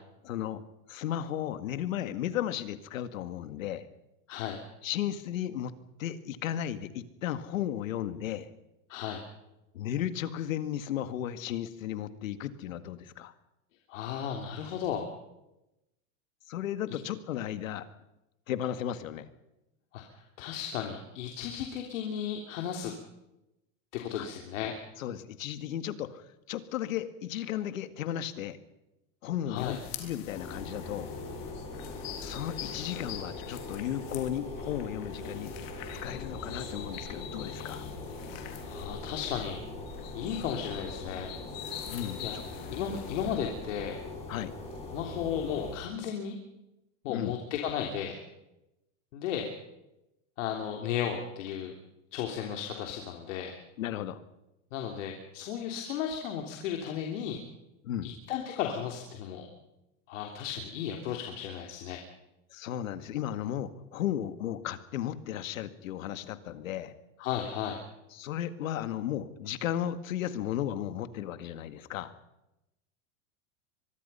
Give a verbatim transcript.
その、スマホを寝る前、目覚ましで使うと思うんで、はい。寝室に持っていかないで、一旦本を読んで、はい。寝る直前にスマホを寝室に持っていくっていうのはどうですか？ああ、なるほど。それだとちょっとの間、手放せますよね。あ、確かに、一時的に話すってことですよね。そうです。一時的にちょっとちょっとだけ、いちじかんだけ手放して、本を読んではい。みるみたいな感じだと、そのいちじかんはちょっと有効に本を読む時間に使えるのかなって思うんですけど、どうですか？ああ、確かに、いいかもしれないですね。うん、いや、ちょ今今までって、はい。スマホをもう完全に、もううん。持ってかないで、で、あの、寝ようっていう挑戦の仕方してたので、なるほど。なので、そういう隙間時間を作るために、うん。一旦手から離すっていうのも、ああ、確かにいいアプローチかもしれないですね。そうなんです。今あのもう、本をもう買って持ってらっしゃるっていうお話だったんで、はいはい。それはあのもう時間を費やすものはもう持ってるわけじゃないですか。